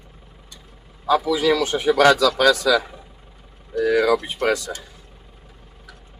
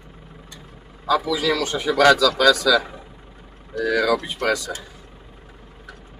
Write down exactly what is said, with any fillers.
a później muszę się brać za presę, yy, robić presę.